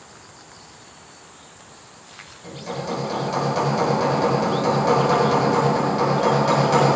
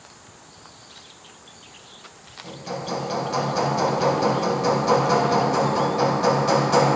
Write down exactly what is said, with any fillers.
(no speech)